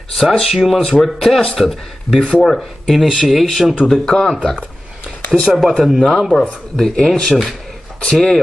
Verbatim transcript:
Such humans were tested before initiation to the contact. This is about a number of the ancient tales